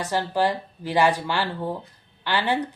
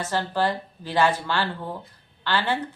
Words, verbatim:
आसन पर विराजमान हो आनंद